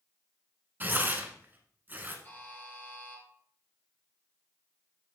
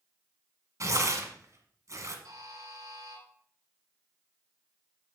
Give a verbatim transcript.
(no speech)